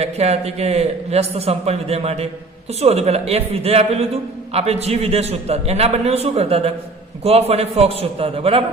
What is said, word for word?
વ્યાખ્યા હતી કે વ્યસ્ત સંપન્ન વિધેય માટે તો શું હતું? પહેલા એફ વિધેય આપેલું હતું, આપણે જી વિધેય શોધતા, એના બંનેનું શું કરતા હતા? ગોફ અને ફોક્સ શોધતા હતા, બરાબર.